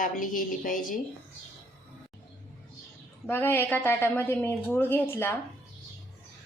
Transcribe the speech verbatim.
दाबली गेली पाहिजे। बघा एका ताटामध्ये मी गूळ घेतला